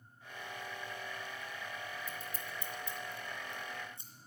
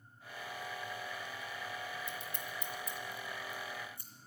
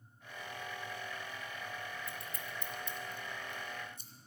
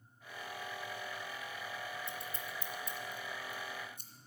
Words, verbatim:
(no speech)